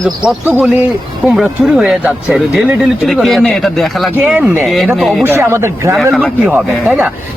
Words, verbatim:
কতগুলি কুমড়া চুরি হয়ে যাচ্ছে, ডেলি ডেলি চুরি করে এটা দেখা লাগে। এটা তো অবশ্যই আমাদের গ্রামের লোকই হবে, তাই না?